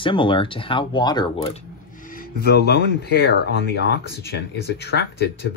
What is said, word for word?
similar to how water would. The lone pair on the oxygen is attracted to